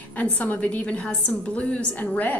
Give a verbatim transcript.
And some of it even has some blues and reds.